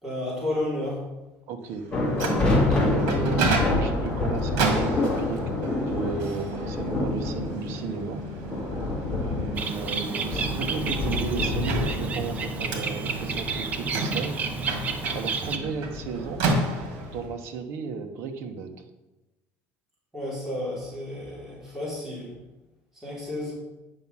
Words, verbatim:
Euh, à toi l'honneur. Ok. Je vais commencer par une topic euh, concernant le cin- du cinéma. Euh, si vous voulez des dessins différents euh, qui sont traités de singes, alors combien il y a de saisons dans la série euh, Breaking Bad? Ouais, ça, c'est facile. Cinq seize.